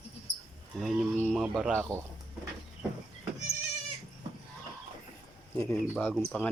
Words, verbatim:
Ayan yung mga barako. Ayan yung bagong pangalan.